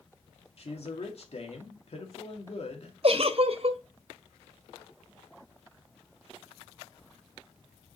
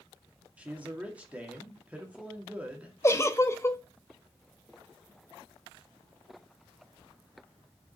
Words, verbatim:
She is a rich dame, pitiful and good.